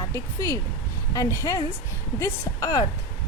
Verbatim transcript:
magnetic field, and hence this earth